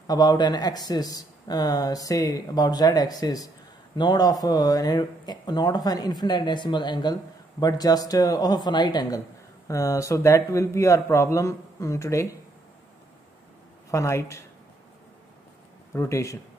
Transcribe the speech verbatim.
about an axis, uh, say about z-axis, not of uh, an, not of an infinitesimal angle, but just uh, of a finite angle. Uh, so that will be our problem um, today, finite rotation.